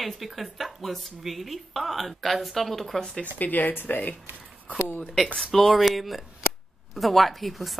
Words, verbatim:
because that was really fun. Guys, I stumbled across this video today called Exploring the White People Side.